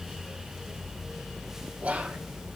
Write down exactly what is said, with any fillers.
Why?